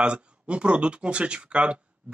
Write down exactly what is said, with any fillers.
casa um produto com certificado